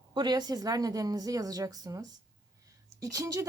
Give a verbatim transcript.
Buraya sizler nedeninizi yazacaksınız. İkinci